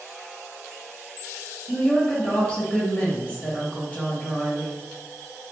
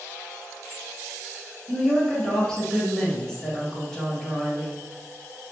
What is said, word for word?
New York adopts a good many, said Uncle John dryly.